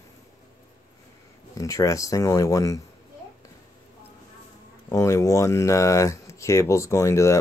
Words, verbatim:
Interesting. Only one, only one uh, cable's going to that